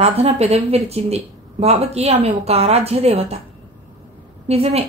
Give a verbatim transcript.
సాధన పెదవి విరిచింది. బావకి ఆమె ఒక ఆరాధ్య దేవత. నిజమే,